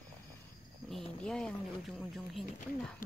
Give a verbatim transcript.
Nih dia yang di ujung-ujung sini pun dah